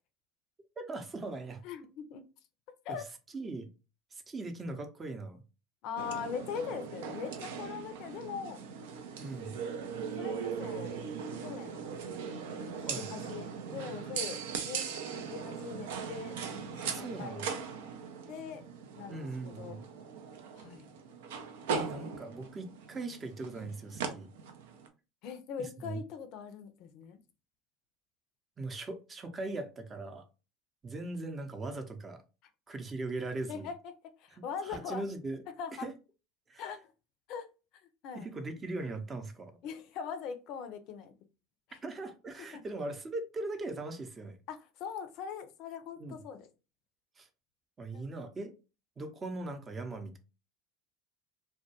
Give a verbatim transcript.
あ、そうなんや。スキー、スキーできんのかっこいいな。あー、めっちゃ下手ですけどね。めっちゃ転んだけど、でも、うん。それこそ、去年、はい。秋ぐらいの冬、じゅうきゅう、はちねんあそうなんや。れで、なんですけうんうんうん。ど、え、なんか僕一回しか行ったことないんですよ、スキー。え、でも一回行っですね。たことあるんですね。もう初、初回やったから、全然なんか技とか繰り広げられず、わざ八のわ、字ではい。結構できるようになったんですか？いや、まず一個もできないです。え、でもあれ滑ってるだけで楽しいっすよね。あ、そう、それ、それほんうん。とそうです。あ、いいな。え、どこのなんか山みたい。